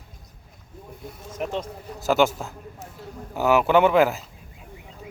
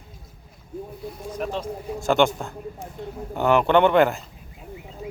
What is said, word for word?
सात वाजता सात वाजता कोणाबरोबर आहे?